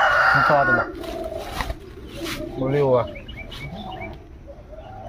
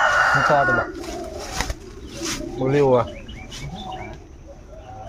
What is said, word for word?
มันต่อตัวบอกตัวเร็วอ่ะ